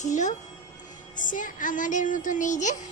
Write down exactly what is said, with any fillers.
ছিল, সে আমাদের মতন এই যে